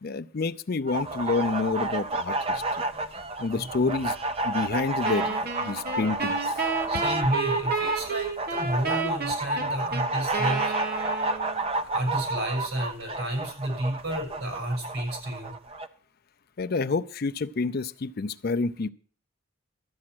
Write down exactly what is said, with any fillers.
Yeah, it makes me want to learn more about art history and the stories behind their, these paintings. Same here, it feels like the more you understand the artist's life, artist lives and times, the deeper the art speaks to you. And I hope future painters keep inspiring people